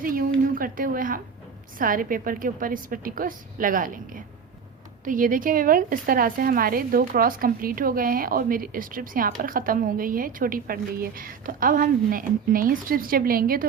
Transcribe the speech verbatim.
यूं यूं करते हुए हम सारे पेपर के ऊपर इस पट्टी को लगा लेंगे। तो ये देखिए व्यूअर्स, इस तरह से हमारे दो क्रॉस कंप्लीट हो गए हैं और मेरी स्ट्रिप्स यहाँ पर ख़त्म हो गई है, छोटी पड़ गई है। तो अब हम नई स्ट्रिप्स जब लेंगे तो